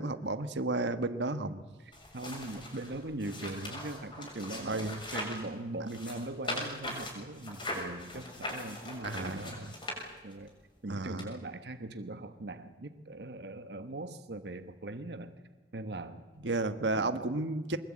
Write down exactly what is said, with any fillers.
học bổng sẽ qua bên đó không? Không, bên đó có nhiều trường, chứ phải có trường đó. Đây, trường bọn, bọn Việt Nam nó qua đó có học nữa, các bạn phải có nhiều trường. Nhưng à. trường đó đại khái của trường đó học nặng nhất ở, ở, ở most về vật lý rồi đó. Nên là... Yeah, và ông cũng chắc